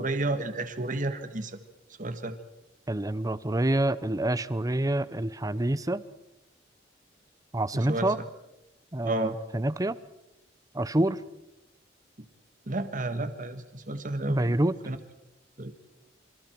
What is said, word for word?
الإمبراطورية الآشورية الحديثة. سؤال سهل. الإمبراطورية الآشورية الحديثة عاصمتها آه فينيقيا، أشور. لا لا يا اسطى، سؤال سهل أوي. بيروت.